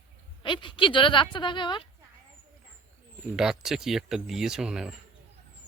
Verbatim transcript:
এই কি জোরে যাচ্ছে দেখো এবার ডাকছে কি একটা দিয়েছে মনে হয়।